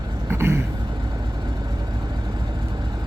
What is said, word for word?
(no speech)